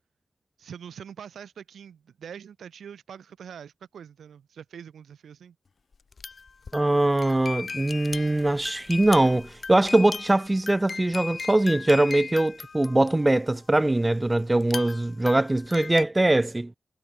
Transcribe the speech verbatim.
Se não, se não passar isso daqui em dez tentativas, eu te pago cinquenta reais. Qualquer coisa, entendeu? Você já fez algum desafio assim? Uh, hum, acho que não. Eu acho que eu boto, já fiz desafios jogando sozinho. Geralmente eu, tipo, boto metas pra mim, né? Durante algumas jogatinas, principalmente de R T S.